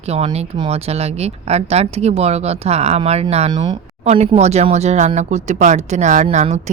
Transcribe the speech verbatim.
অনেক মজা লাগে। আর তার থেকে বড় কথা আমার নানু অনেক মজার মজার রান্না করতে পারতেন, আর নানুর থেকে